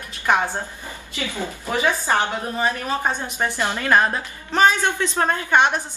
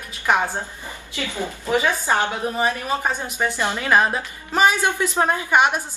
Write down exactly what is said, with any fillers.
de casa. Tipo, hoje é sábado, não é nenhuma ocasião especial nem nada, mas eu fiz supermercado essa